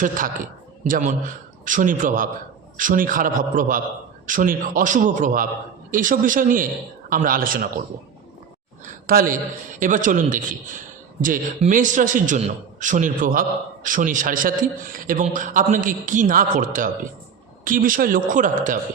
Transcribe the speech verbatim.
থাকে, যেমন শনি প্রভাব, শনি খারাপ প্রভাব, শনির অশুভ প্রভাব, এইসব বিষয় নিয়ে আমরা আলোচনা করব। তাহলে এবার চলুন দেখি যে মেষ রাশির জন্য শনির প্রভাব, শনি সাড়ে সাতি এবং আপনাকে কি না করতে হবে, কি বিষয় লক্ষ্য রাখতে হবে